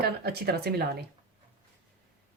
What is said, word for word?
अच्छी तरह से मिला लें।